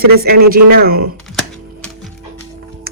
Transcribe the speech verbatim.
to this energy now.